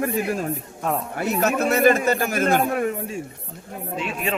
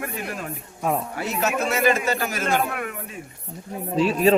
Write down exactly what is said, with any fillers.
ആണോ ഈ കത്തുന്നതിന്റെ അടുത്തേറ്റം വരുന്നുണ്ട്.